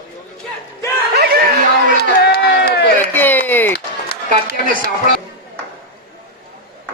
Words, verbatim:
काट्याने सापळा